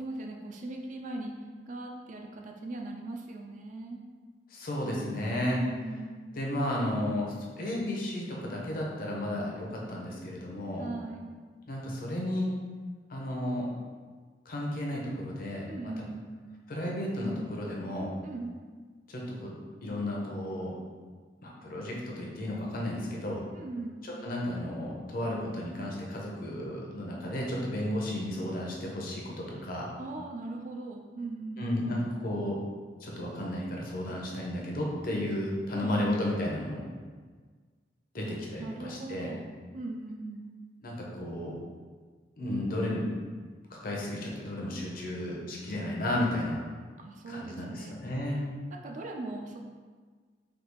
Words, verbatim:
そうですよね、こう締め切り前にガーってやる形にはなりますよね。そうですね。で、まあ、あの、そ エービーシー とかだけだったらまだ良かったんですけれども、はい。なんかそれに、あの、関係ないところで、またうん。プライベートなところでも、うん。ちょっとこう、いろんなこう、ま、プロジェクトと言っていいのか分かんないんですけど、うん。ちょっとなんかあの、とあることに関して家族の中でちょっと弁護士に相談して欲しいこととか、ああ、なるほど。うんうん。うん、なんかこう、ちょっとわかんないから相談したいんだけどっていう頼まれごとみたいなのも出てきたりとかなるして、ほど。うんうん。なんかこう、うん、どれも抱えすぎちゃってどれも集中しきれないなみたいなあ、そう感じなんですよですね。ね。なんかどれもそ